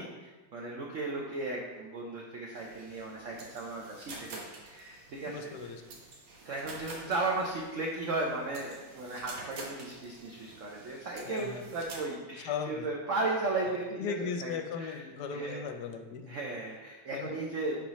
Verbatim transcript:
মানে লুকিয়ে লুকিয়ে এক বন্ধুর থেকে সাইকেল নিয়ে মানে সাইকেল চালানোটা শিখতে গেছি, ঠিক আছে। তো এখন যেহেতু চালানো শিখলে কি হয় মানে মানে হাত পা কিন্তু নিশ্চিস নিশ্চিস করে যে সাইকেল পাড়ি চালাইলে এখন ঘরে বসে থাকবে নাকি। হ্যাঁ এখন এই যে